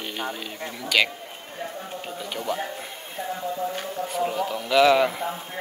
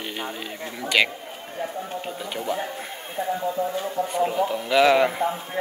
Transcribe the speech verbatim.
Bimcek, kita coba seru atau enggak.